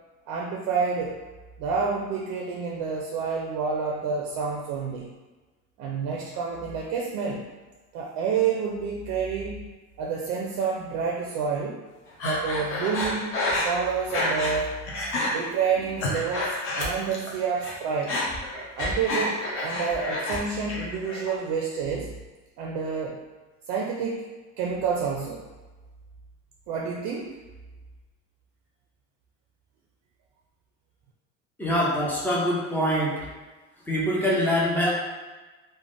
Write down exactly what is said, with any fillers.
amplified, that would be creating in the soil wall of the sounds only. And next coming in like a smell. The air would be carrying uh, the sense of dry soil and the blooming flowers and the declining levels and the sea of sprite. Until it and the extension individual wastage and uh, synthetic chemicals also. What do you think? Yeah, that's a good point. People can learn by